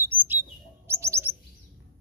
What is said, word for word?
(no speech)